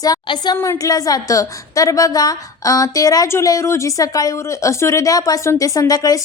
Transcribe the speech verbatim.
असं म्हटलं जातं. तर बघा तेरा जुलै रोजी सकाळी सूर्योदयापासून ते संध्याकाळी